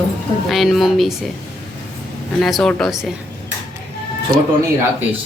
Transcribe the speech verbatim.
And mummy છે અને આ છોટો છે. છોટો નહીં, રાકેશ.